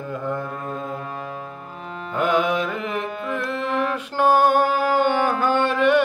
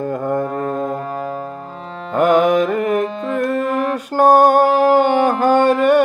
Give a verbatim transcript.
Hare Krishna, Hare